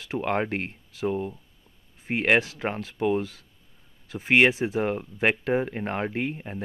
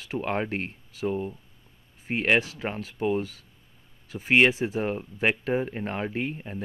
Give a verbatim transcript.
to R D. So phi S transpose, so phi S is a vector in R D, and then